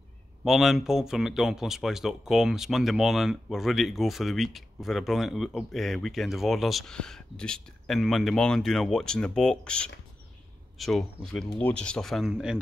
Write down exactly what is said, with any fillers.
Morning, Paul from McDonald Plumbing Supplies dot com. It's Monday morning, we're ready to go for the week. We've had a brilliant uh, weekend of orders. Just in Monday morning doing a what's in the box. So we've got loads of stuff in. in